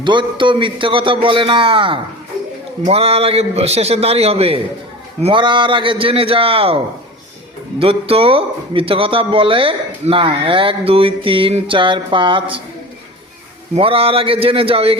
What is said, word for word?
দৈত্য মিথ্যে কথা বলে না। মরার আগে শেষে দাঁড়ি হবে, মরার আগে জেনে যাও দৈত্য মিথ্যে কথা বলে না। এক দুই তিন চার পাঁচ, মরার আগে জেনে যাও।